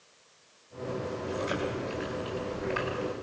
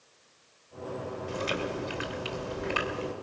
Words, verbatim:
(no speech)